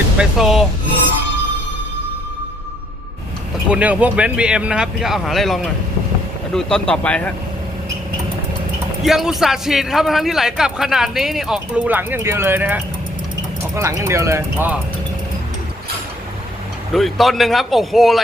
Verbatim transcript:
เอสเปรสโซ่ตระกูลเดียวกับพวกเบนซ์ บี เอ็ม นะครับพี่ก็เอาหาอะไรลองหน่อยมาดูต้นต่อไปฮะยังอุตส่าห์ฉีดครับทั้งที่ไหลกลับขนาดนี้นี่ออกรูหลังอย่างเดียวเลยนะฮะออกข้างหลังอย่างเดียวเลยพอดูอีกต้นหนึ่งครับโอ้โห